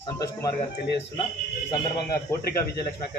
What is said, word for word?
సంతోష్ కుమార్ గారు తెలియజేస్తున్నా. ఈ సందర్భంగా కోట్రిక విజయలక్ష్మి